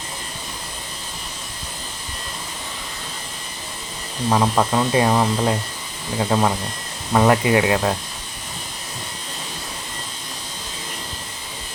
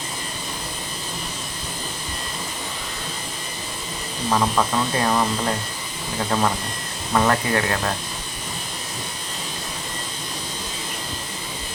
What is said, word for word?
మనం పక్కన ఉంటే ఏమో అందలే, ఎందుకంటే మనకి మన లక్కీ గడు కదా.